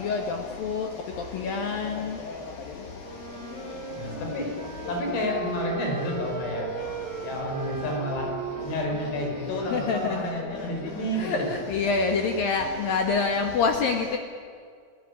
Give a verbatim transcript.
Dia junk food, kopi-kopian. Tapi tapi kayak kemarinnya itu tau kayak ya orang bisa malah nyarinya kayak gitu, orang di sini. Iya ya, jadi kayak nggak ada yang puasnya gitu.